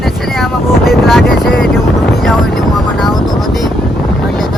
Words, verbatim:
છે ને આમાં બહુ બીક લાગે છે એટલે હું ડૂબી જાઉં એટલે હું આમાં નાવતો નથી. એટલે